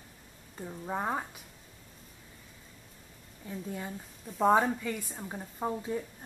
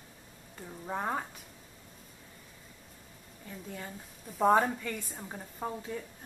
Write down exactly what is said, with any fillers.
the right, and then the bottom piece I'm going to fold it